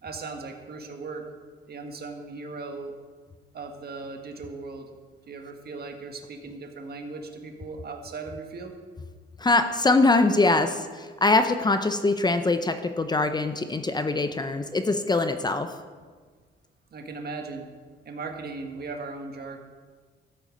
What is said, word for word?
That sounds like crucial work, the unsung hero of the digital world. Do you ever feel like you're speaking different language to people outside of your field? Ha, sometimes, yes. I have to consciously translate technical jargon to, into everyday terms. It's a skill in itself. I can imagine. In marketing, we have our own jargon.